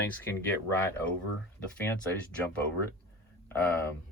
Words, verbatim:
Things can get right over the fence. I just jump over it. Um,